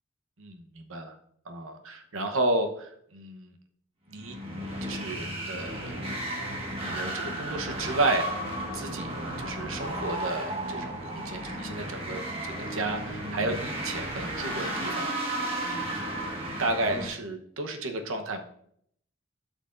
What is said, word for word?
嗯，明白了。啊，然后，嗯，你就是，呃，你的这个工作室之外，你自己就是生活的这种空间，就你现在整个这个家，还有你以前可能住过的地方，嗯，大概是都是这个状态吗？